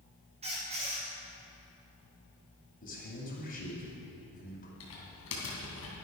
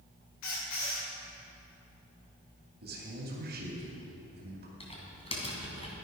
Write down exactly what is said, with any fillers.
His hands were shaking, and he put